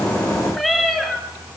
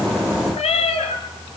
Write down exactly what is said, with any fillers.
(no speech)